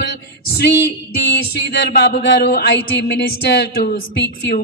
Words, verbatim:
Sri D. Sridhar Babu Garu, I T Minister, to speak few